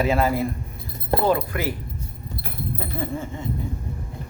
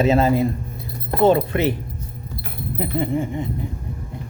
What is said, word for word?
namin for free.